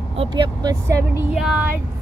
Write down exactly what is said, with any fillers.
Up, yep, but seventy yards.